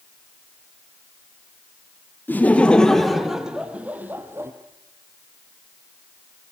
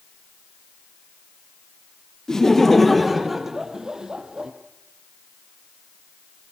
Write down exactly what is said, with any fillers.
(no speech)